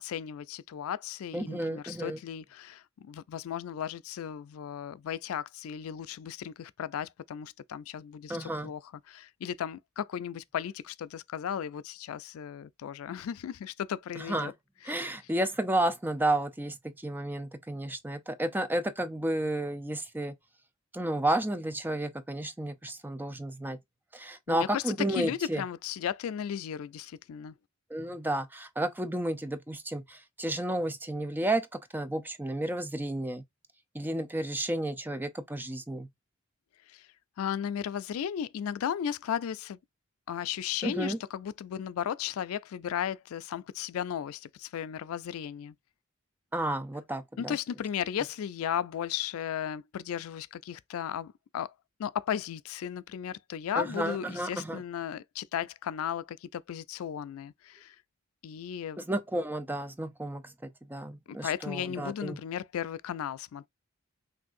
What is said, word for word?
оценивать ситуации и, Мгм, например, стоит мгм. ли, в возможно, вложиться в в эти акции или лучше быстренько их продать, потому что там щас будет всё Ага. плохо. Или там какой-нибудь политик что-то сказал, и вот сейчас, э, тоже что-то Ага. произойдет. Я согласна, да, вот есть такие моменты, конечно. Это это это как бы, если, ну, важно для человека, конечно, мне кажется, он должен знать. Ну, а Мне как вы кажется, такие люди думаете прям вот сидят и анализируют, действительно. Ну да. А как вы думаете, допустим, те же новости не влияют как-то, в общем, на мировоззрение или, например, решение человека по жизни? А, на мировоззрение иногда у меня складывается ощущение, Мгм. что как будто бы, наоборот, человек выбирает, э, сам под себя новости, под своё мировоззрение. А, вот так вот, Ну, то да, есть, то есть например, это если я больше придерживаюсь каких-то, об а, ну, оппозиции, например, то я Ага, буду, ага, ага. естественно, читать каналы какие-то оппозиционные. И Знакомо, да, знакомо, кстати, да, М, поэтому я что не да, буду, ты н например, Первый канал смо